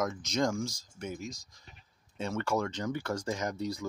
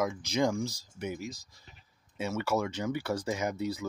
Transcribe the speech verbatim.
are Jim's babies, and we call her Jim because they have these little